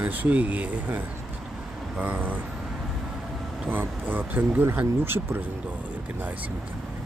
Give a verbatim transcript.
수익이 어, 어, 평균 한 육십 퍼센트 정도 이렇게 나와 있습니다.